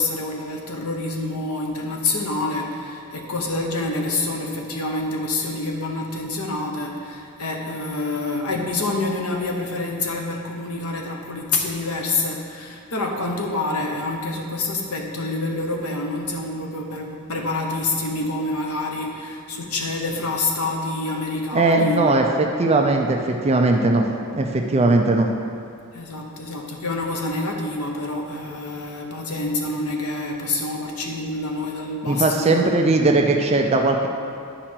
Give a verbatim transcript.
essere quelli del terrorismo internazionale e cose del genere, sono effettivamente questioni che vanno attenzionate e eh, hai bisogno di una via preferenziale per comunicare tra politiche diverse, però a quanto pare anche su questo aspetto a livello europeo non siamo proprio preparatissimi come magari succede fra stati americani. Eh, no, effettivamente, effettivamente no, effettivamente no. Esatto, esatto, che è una cosa negativa, però eh, pazienza, non è che possiamo farci nulla noi dal basso. Mi fa sempre ridere che c'è da qualche